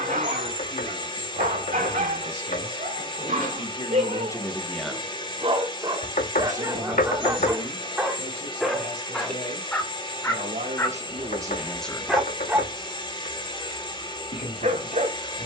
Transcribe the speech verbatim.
Confirmed.